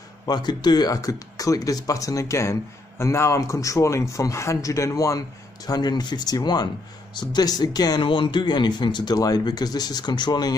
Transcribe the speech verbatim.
what I could do, I could click this button again, and now I'm controlling from one hundred and one to one hundred and fifty-one. So this again won't do anything to the light because this is controlling